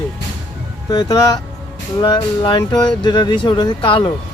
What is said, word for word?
তো এটা লাইনটা যেটা দিয়েছে ওটা হচ্ছে কালো।